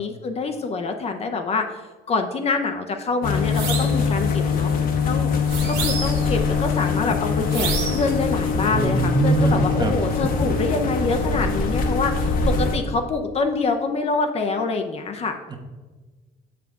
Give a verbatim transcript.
นี้คือได้สวยแล้วแถมได้แบบว่าก่อนที่หน้าหนาวจะเข้ามาเนี่ยเราก็ต้องมีการเก็บเนาะต้องก็คือต้องเก็บแล้วก็สามารถแบบเอาไปแจกเพื่อนได้หลายบ้านเลยค่ะเพื่อนก็แบบว่าเป็นโหเธอปลูกได้ยังไงเยอะขนาดนี้เนี่ยเพราะว่าปกติเขาปลูกต้นเดียวก็ไม่รอดแล้วอะไรอย่างเงี้ยค่ะ